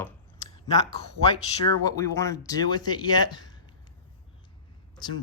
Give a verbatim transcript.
Not quite sure what we want to do with it yet.